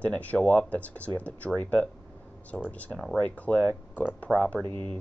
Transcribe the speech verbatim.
didn't show up. That's because we have to drape it. So we're just going to right click, go to properties,